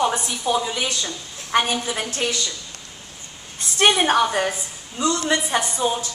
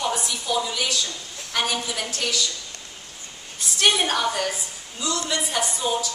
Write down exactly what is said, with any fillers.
policy formulation and implementation. Still in others, movements have sought